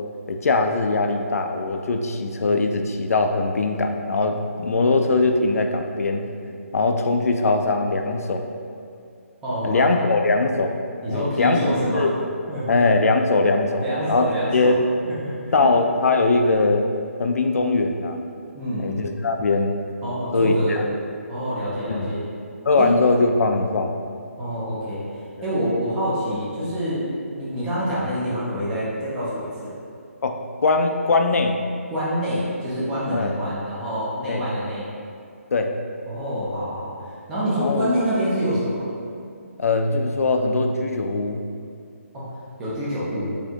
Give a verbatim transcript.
假日压力大，我就骑车一直骑到横滨港，然后摩托车就停在港边，然后冲去超商两手，哦，两手两手，两手是，哎，两手两手，然后直接到它有一个横滨公园啊，嗯，哎，就是那边喝一下，哦，了解了解，喝完之后就放一放。哦，OK，哎，我我好奇，就是你你刚刚讲的那个地方，可不可以再再告诉我一次？哦，关关内，关内就是关门的关，然后内外的内。对。哦，好好好。然后你说关内那边是有什么？呃，就是说很多居酒屋。哦，有居酒屋。